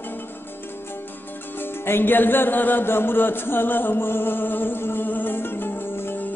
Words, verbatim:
Engel ver arada Murat halamı.